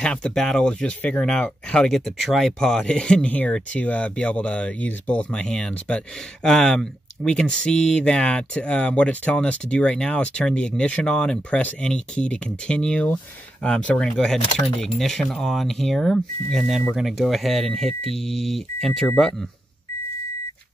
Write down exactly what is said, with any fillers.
half the battle is just figuring out how to get the tripod in here to uh, be able to use both my hands. But um, we can see that um, what it's telling us to do right now is turn the ignition on and press any key to continue. Um, so we're going to go ahead and turn the ignition on here, and then we're going to go ahead and hit the enter button.